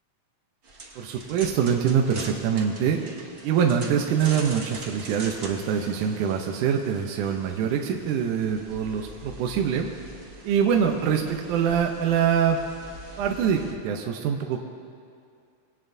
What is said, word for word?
Por supuesto, lo entiendo perfectamente. Y bueno, antes que nada, muchas felicidades por esta decisión que vas a hacer. Te deseo el mayor éxito de, de todo los- lo posible. Y bueno, respecto a la, a la parte de que te asusta un poco